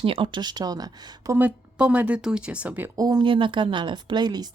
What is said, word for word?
nieoczyszczone. Pomedytujcie sobie u mnie na kanale w playlist.